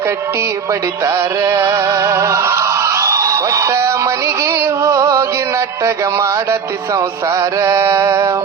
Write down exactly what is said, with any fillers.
ಕಟ್ಟಿ ಬಡಿತಾರ ಒಟ್ಟ ಮನಿಗೆ ಹೋಗಿ ನಟ್ಟಗ ಮಾಡತಿ ಸಂಸಾರ.